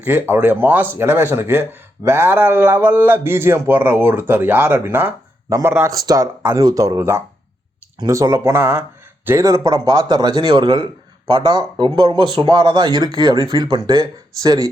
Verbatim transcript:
அவருடைய மாஸ் எலவேஷனுக்கு வேறு லெவலில் பிஜிஎம் போடுற ஒருத்தர் யார் அப்படின்னா நம்ம ராக் ஸ்டார் அனிருத் அவர்கள் தான். இன்னும் சொல்லப்போனால் ஜெயிலர் படம் பார்த்த ரஜினி அவர்கள் படம் ரொம்ப ரொம்ப சுமாராக தான் இருக்குது அப்படின்னு ஃபீல் பண்ணிட்டு சரி